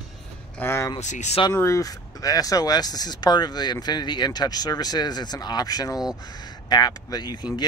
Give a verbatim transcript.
Um, let's see, sunroof, the S O S. This is part of the Infiniti InTouch services. It's an optional app that you can get.